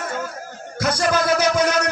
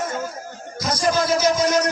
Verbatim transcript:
खशे बाजाबे बोलावली